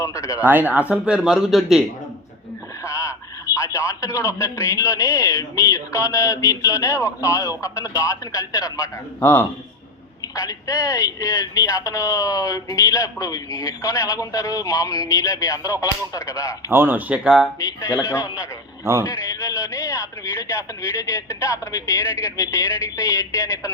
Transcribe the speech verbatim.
ఉంటాడు కదా, ఆయన అసలు పేరు మరుగుదొడ్డి. ఆ జాన్సన్ కూడా ఒకసారి ట్రైన్ లోని మీ ఇస్కాన్ దీంట్లోనే ఒక ఒక అతను దాసుని కలిశారు అనమాట. కలిస్తే నీ అతను నీలా ఇప్పుడు ఇస్కాన్ ఎలాగుంటారు మా నీలా మీ అందరూ ఒకలాగా ఉంటారు కదా. అవును, ఉన్నారు. రైల్వేలోని అతను వీడియో చేస్తాను వీడియో చేస్తుంటే అతను మీ పేరు అడిగాడు. మీ పేరు అడిగితే ఏంటి అని ఇతను